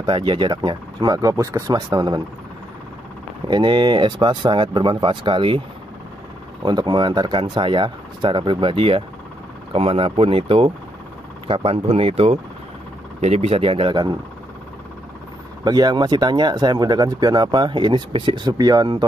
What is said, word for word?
aja jaraknya, cuma ke puskesmas teman-teman. Ini Espas sangat bermanfaat sekali untuk mengantarkan saya secara pribadi ya, kemanapun itu, kapanpun itu, jadi bisa diandalkan. Bagi yang masih tanya saya menggunakan spion apa, ini spion